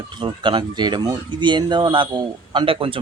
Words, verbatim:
connect చేయడము ఇది ఏందో నాకు అంటే కొంచెం